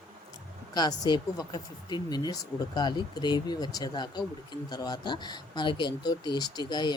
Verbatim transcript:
కాసేపు ఒక fifteen minutes ఉడకాలి. గ్రేవీ వచ్చేదాకా ఉడికిన తర్వాత మనకి ఎంతో టేస్టీగా